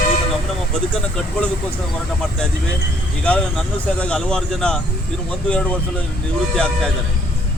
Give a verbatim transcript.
ಇವತ್ತು ನಮ್ಮ ನಮ್ಮ ಬದುಕನ್ನು ಕಟ್ಕೊಳ್ಳೋದಕ್ಕೋಸ್ಕರ ಹೋರಾಟ ಮಾಡ್ತಾ ಇದ್ದೀವಿ. ಈಗಾಗಲೇ ನನ್ನ ಸೇರಿದಾಗ ಹಲವಾರು ಜನ ಇನ್ನು ಒಂದು ಎರಡು ವರ್ಷದಲ್ಲಿ ನಿವೃತ್ತಿ ಆಗ್ತಾ ಇದ್ದಾರೆ.